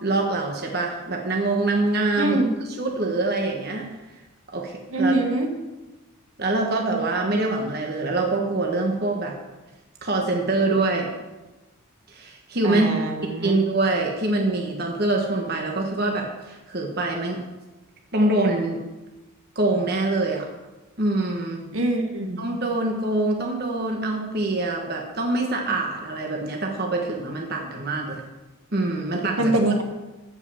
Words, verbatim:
ลอกเราใช่ปะแบบนางงงนางงามชุดหรืออะไรอย่างเงี้ยโอเคแล้วแล้วเราก็แบบว่าไม่ได้หวังอะไรเลยแล้วเราก็กลัวเรื่องพวกแบบ call center ด้วย human trafficking ด้วยที่มันมีตอนเพื่อนเราชวนไปแล้วก็คิดว่าแบบคือไปมันต้องโดนโกงแน่เลยอ่ะอืมอืมต้องโดนโกงต้องโดนเอาเปรียบแบบต้องไม่สะอาดอะไรแบบเนี้ยแต่พอไปถึงแล้วมันต่างกันมากเลยอืมมันต่างมันกันเป็น